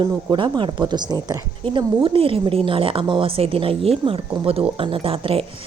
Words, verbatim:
ಕೂಡ ಮಾಡ್ಬೋದು ಸ್ನೇಹಿತರೆ. ಇನ್ನು ಮೂರನೇ ರೆಮಿಡಿ ನಾಳೆ ಅಮಾವಾಸ್ಯೆ ದಿನ ಏನು ಮಾಡ್ಕೊಬೋದು ಅನ್ನೋದಾದರೆ